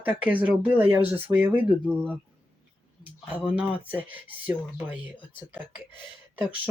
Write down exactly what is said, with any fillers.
таке зробила, я вже своє видудила, а вона оце сьорбає, оце таке. Так що